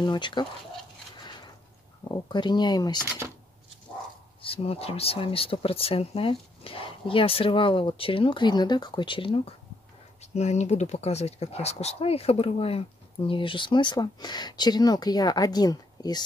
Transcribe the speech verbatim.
веночков. Укореняемость, смотрим с вами, стопроцентная. Я срывала вот черенок, видно, да, какой черенок? Но не буду показывать, как я с куста их обрываю, не вижу смысла. Черенок я один из